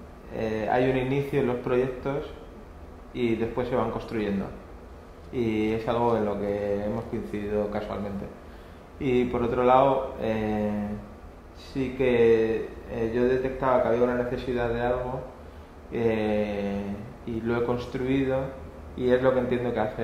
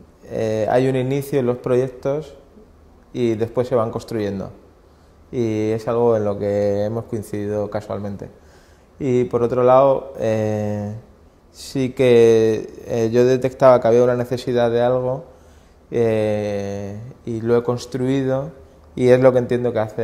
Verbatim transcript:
Eh, hay un inicio en los proyectos y después se van construyendo. Y es algo en lo que hemos coincidido casualmente. Y por otro lado, eh, sí que eh, yo detectaba que había una necesidad de algo eh, y lo he construido y es lo que entiendo que hace